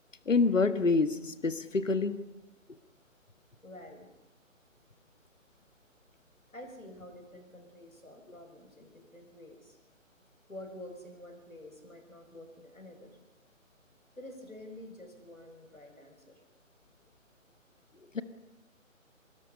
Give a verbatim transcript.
In what ways specifically? Well, I see how different countries solve problems in different ways. What works in one place might not work in another. There is rarely just one right answer.